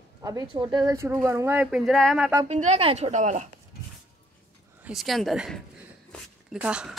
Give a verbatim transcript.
अभी छोटे से शुरू करूँगा। एक पिंजरा है हमारे पास। पिंजरा कहाँ है छोटा वाला? इसके अंदर दिखा।